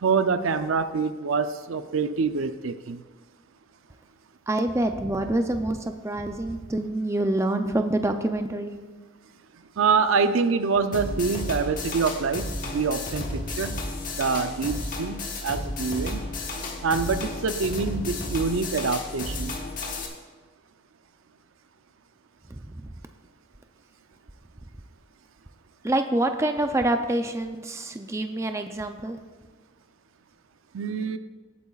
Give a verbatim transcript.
Oh, the camera feed was so pretty breathtaking. I bet. What was the most surprising thing you learned from the documentary? Uh, I think it was the sheer diversity of life. We often picture the deep sea as fluent, and but it's a teeming with unique adaptation. Like what kind of adaptations? Give me an example. Hmm.